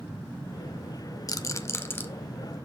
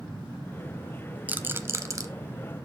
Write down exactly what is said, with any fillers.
(no speech)